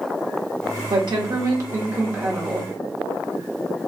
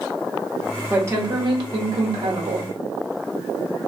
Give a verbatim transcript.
By temperament incompatible.